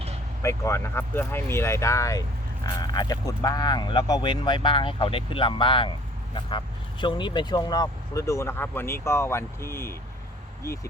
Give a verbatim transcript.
ไปก่อนนะครับเพื่อให้มีรายได้อาอาจจะขุดบ้างแล้วก็เว้นไว้บ้างให้เขาได้ขึ้นลำบ้างนะครับช่วงนี้เป็นช่วงนอกฤดูนะครับวันนี้ก็วันที่ยี่สิบ